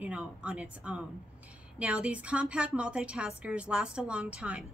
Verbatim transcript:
you know, on its own. Now, these compact multitaskers last a long time.